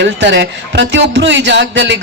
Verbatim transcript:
ಹೇಳ್ತಾರೆ. ಪ್ರತಿಯೊಬ್ರು ಈ ಜಾಗದಲ್ಲಿ